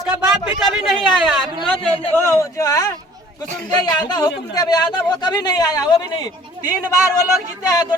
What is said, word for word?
उसका बाप भी कभी नहीं आया। विनोद वो जो है कुसुमदेव यादव, हुकुमदेव यादव, वो कभी नहीं आया, वो भी नहीं। तीन बार वो लोग जीते हैं।